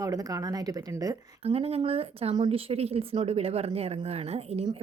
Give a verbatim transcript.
അവിടെ നിന്ന് കാണാനായിട്ട് പറ്റുന്നുണ്ട്. അങ്ങനെ ഞങ്ങൾ ചാമുണ്ടീശ്വരി ഹിൽസിനോട് വിട പറഞ്ഞ് ഇറങ്ങുകയാണ്. ഇനിയും